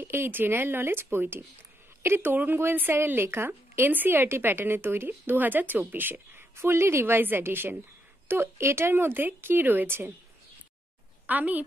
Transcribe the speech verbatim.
এই general knowledge বইটি। এটি তরুণ গোয়েল স্যারের লেখা, এনসিইআরটি প্যাটার্নে তৈরি, দু হাজার চব্বিশের ফুললি রিভাইজ এডিশন। তো এটার মধ্যে কি রয়েছে আমি